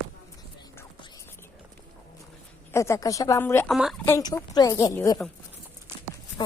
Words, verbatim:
Evet arkadaşlar ben buraya ama en çok buraya geliyorum.